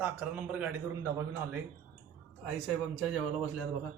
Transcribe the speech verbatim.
अकरा नंबर गाडी धरून डबा घेऊन आले. आईसाहेब आमच्या जेवायला बसल्यात बघा.